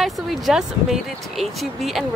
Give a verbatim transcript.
Guys, so we just made it to H E B and